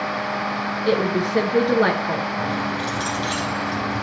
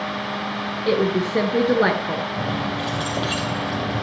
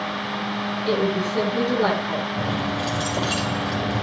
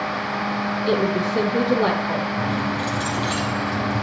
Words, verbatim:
It would be simply delightful.